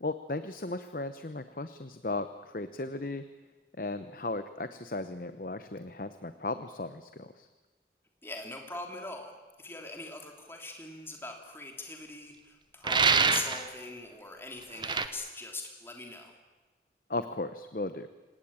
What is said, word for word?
Well, thank you so much for answering my questions about creativity and how ex- exercising it will actually enhance my problem solving skills. Yeah, no problem at all. If you have any other questions about creativity, problem solving, or anything else, just let me know. Of course, will do.